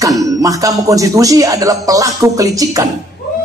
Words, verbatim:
Mahkamah Konstitusi adalah pelaku kelicikan.